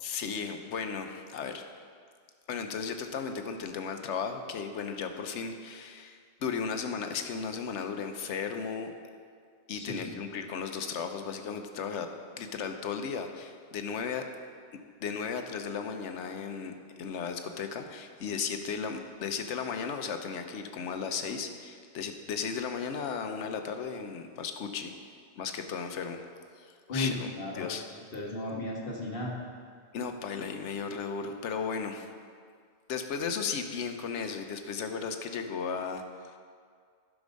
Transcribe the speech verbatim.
Sí, bueno, a ver. Bueno, entonces yo te- también te conté el tema del trabajo, que bueno, ya por fin duré una semana, es que una semana duré enfermo y tenía que Sí, cumplir con los dos trabajos, básicamente trabajaba literal todo el día, de nueve a, de nueve a tres de la mañana en, en la discoteca y de siete de la, de siete de la mañana, o sea, tenía que ir como a las seis de, si- de seis de la mañana a una de la tarde en Pascuchi, más que todo enfermo. Uy, uy, no, Dios. tenaz. Entonces no dormías casi nada. Y no, paila, y me dio re duro, pero bueno. Después de eso sí, bien con eso. Y después te acuerdas que llegó a,